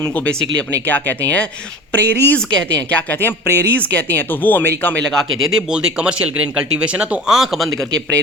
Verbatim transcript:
उनको बेसिकली अपने क्या कहते हैं, प्रेरीज कहते हैं। क्या कहते हैं? प्रेरीज कहते हैं। तो वो अमेरिका में लगा के दे दे, बोल दे कमर्शियल ग्रेन कल्टीवेशन है, तो आंख बंद करके